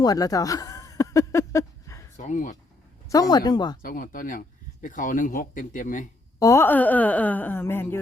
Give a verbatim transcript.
งวดละเท่าสองงวดสองงวดนึงบ่สองงวดตอนอย่างไปเข่าหนึ่งหกเต็มเต็มไหมอ๋อเออเออเออแม่นอยู่